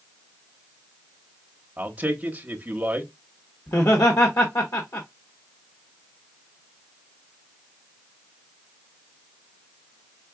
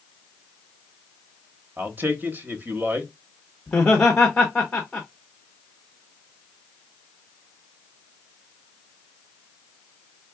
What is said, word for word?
I'll take it if you like.